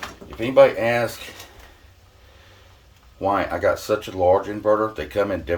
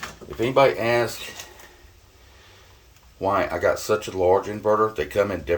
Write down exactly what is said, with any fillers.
If anybody asks why I got such a large inverter, they come in different